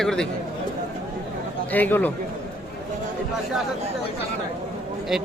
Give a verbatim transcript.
করে দেখি এইগুলো